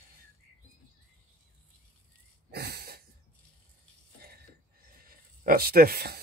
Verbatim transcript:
That's stiff.